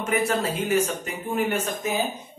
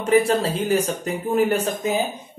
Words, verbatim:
Temperature नहीं ले सकते। क्यों नहीं ले सकते हैं?